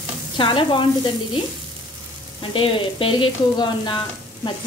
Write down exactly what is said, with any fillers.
చాలా బాగుంటుందండి ఇది. అంటే పెరుగు ఎక్కువగా ఉన్నా మజ్జిగ